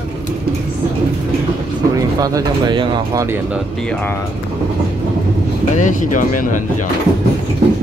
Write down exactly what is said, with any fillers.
树林发财奖北洋啊，花莲的第二，那天洗脚面的很讲。